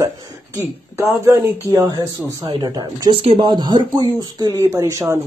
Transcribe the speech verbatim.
कि काव्या ने किया है सुसाइड अटेम्प्ट, जिसके बाद हर कोई उसके लिए परेशान